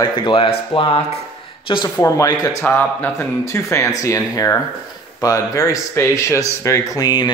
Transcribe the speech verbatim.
I like the glass block. Just a Formica top, nothing too fancy in here, but very spacious, very clean.